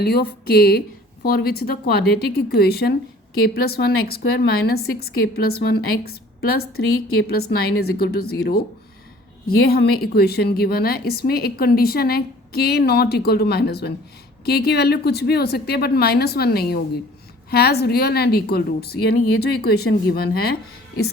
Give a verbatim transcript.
value of k, for which the quadratic equation k plus one x square minus six k plus one x plus three k plus nine is equal to zero, ये हमें equation given है. इसमें एक condition है k not equal to minus one. k की value कुछ भी हो सकती है बट माइनस वन नहीं होगी. Has real and equal roots, यानी ये जो इक्वेशन गिवन है इस